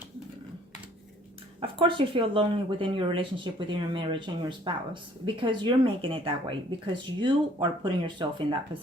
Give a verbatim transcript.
Of course, you feel lonely within your relationship, within your marriage and your spouse, because you're making it that way, because you are putting yourself in that position.